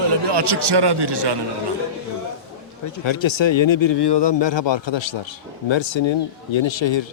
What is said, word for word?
Böyle bir açık sera deriz yani buna. Peki. Herkese yeni bir videodan merhaba arkadaşlar. Mersin'in Yenişehir